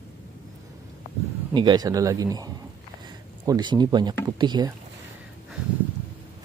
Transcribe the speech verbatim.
Nih guys, ada lagi nih. Kok di sini banyak putih ya?